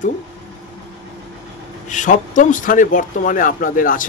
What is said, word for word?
সপ্তম স্থানে বর্তমানে আপনাদের আছে